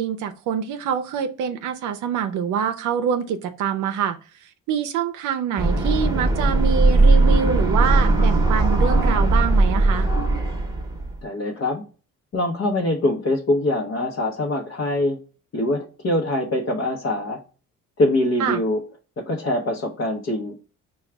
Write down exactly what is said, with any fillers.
จริงจากคนที่เขาเคยเป็นอาสาสมัครหรือว่าเข้าร่วมกิจกรรมอะค่ะมีช่องทางไหนที่มักจะมีรีวิวหรือว่าแบ่งปันเรื่องราวบ้างไหมอะคะได้เลยครับลองเข้าไปในกลุ่มเฟซบุ๊กอย่างอาสาสมัครไทยหรือว่าเที่ยวไทยไปกับอาสาจะมีรีค่ะวิวแล้วก็แชร์ประสบการณ์จริง